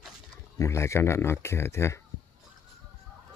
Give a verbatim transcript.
một lại cho nó nó kia thế